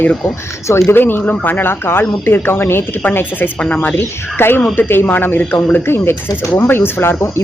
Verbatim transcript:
இருக்கும். ஸோ இதுவே நீங்களும் பண்ணலாம். கால் முட்டு இருக்கவங்க நேற்றுக்கு பண்ண எக்ஸசைஸ் பண்ண மாதிரி கை முட்டு தேய்மானம் இருக்கவங்களுக்கு இந்த எக்ஸசைஸ் ரொம்ப யூஸ்ஃபுல்லாக இருக்கும்.